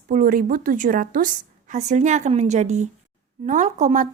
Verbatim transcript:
sepuluh ribu tujuh ratus, hasilnya akan menjadi nol koma